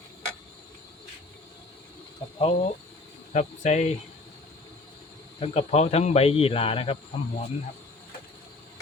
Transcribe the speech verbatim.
กะเพราครับใส่ทั้งกะเพราทั้งใบยี่หร่านะครับหอมๆนะครับ